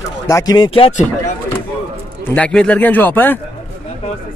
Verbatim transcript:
Dokumentga-chi? Dokumentlarga ham javob, ha?